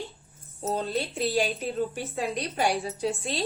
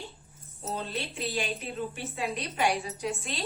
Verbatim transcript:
Only three eighty rupees అండి. Price వచ్చేసి